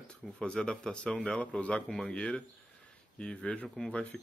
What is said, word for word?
Vou fazer a adaptação dela para usar com mangueira e vejam como vai ficar.